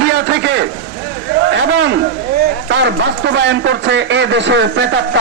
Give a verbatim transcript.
থেকে এবং তার বাস্তবায়ন করছে এ দেশের প্রেতাত্মা।